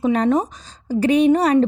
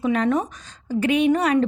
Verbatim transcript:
కున్నాను green and